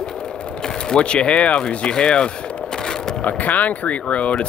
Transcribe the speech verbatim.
what you have is you have a concrete road. It's